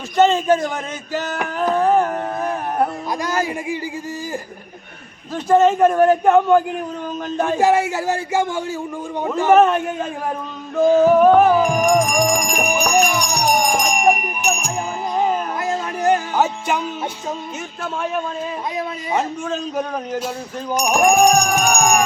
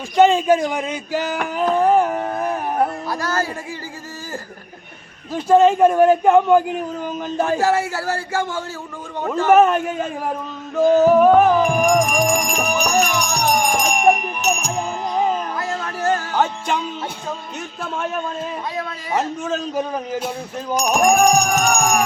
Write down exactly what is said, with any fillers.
துஷ்டனை கருவறுக்க அதான் எனக்கு இடிக்குது. துஷ்டனை கருவறுக்க மோகினி உருவம் கண்டாய். துஷ்டனை கருவறுக்க மோகினி உருவம் கண்டாய். அறிவர் உண்டோ அச்சம் தீர்த்தமாயவனே அன்புடன் கருடன் ஏழு செய்வோம்.